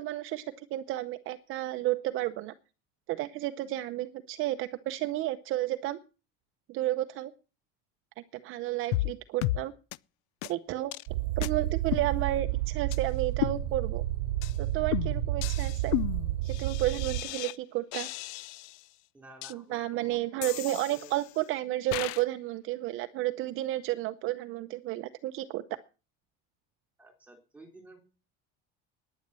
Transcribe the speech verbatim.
মানুষের সাথে কিন্তু আমি একা লড়তে পারব না। তো দেখা যেত যে আমি হচ্ছে টাকা-পয়সা নিয়ে চলে যেতাম দূরে কোথাও। একটা ভালো লাইফ লিড করতাম। এই তো বলতে হলে আমার ইচ্ছা আছে আমি এটাও করব। তো তোমার কি এরকম ইচ্ছা আছে? যে তুমি প্রধানমন্ত্রী হলে কি করতা? না, না। বা মানে ধরো তুমি অনেক অল্প টাইমের জন্য প্রধানমন্ত্রী হইলা। ধরো দুই দিনের জন্য প্রধানমন্ত্রী হইলা। তুমি কি করতা? আচ্ছা দুই দিনের